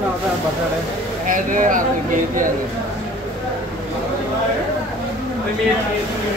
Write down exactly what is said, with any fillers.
बटाटे